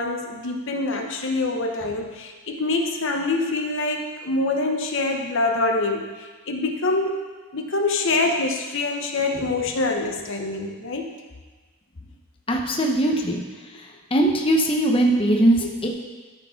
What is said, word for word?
deepen naturally over time. It makes family feel like more than shared blood or name. It become become shared history and shared emotional understanding, right? Absolutely. And you see, when parents